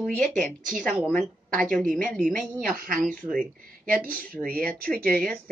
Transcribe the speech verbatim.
注意一点，其实我们打酒里面里面已经有汗水，有啲水啊，吹着一